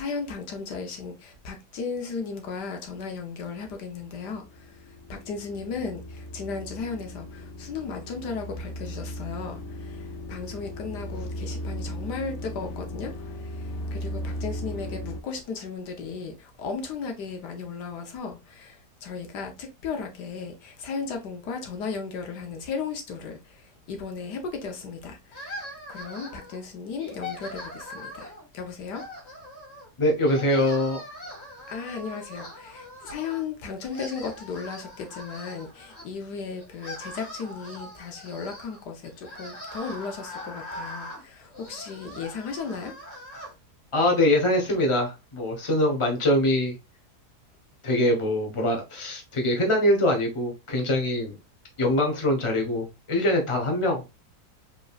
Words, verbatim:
사연 당첨자이신 박진수님과 전화 연결해 보겠는데요. 박진수님은 지난주 사연에서 수능 만점자라고 밝혀주셨어요. 방송이 끝나고 게시판이 정말 뜨거웠거든요. 그리고 박진수님에게 묻고 싶은 질문들이 엄청나게 많이 올라와서 저희가 특별하게 사연자분과 전화 연결을 하는 새로운 시도를 이번에 해보게 되었습니다. 그럼 박진수님 연결해 보겠습니다. 여보세요? 네, 여보세요. 아, 안녕하세요. 사연 당첨되신 것도 놀라셨겠지만 이후에 그 제작진이 다시 연락한 것에 조금 더 놀라셨을 것 같아요. 혹시 예상하셨나요? 아, 네, 예상했습니다. 뭐 수능 만점이 되게 뭐 뭐라 되게 흔한 일도 아니고 굉장히 영광스러운 자리고 일 년에 단 한 명